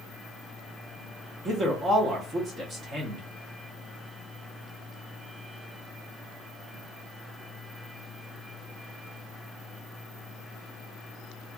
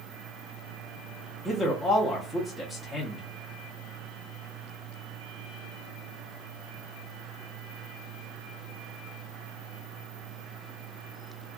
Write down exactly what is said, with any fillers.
Hither all our footsteps tend.